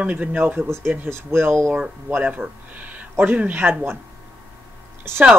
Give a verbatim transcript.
I don't even know if it was in his will or whatever, or even had one. So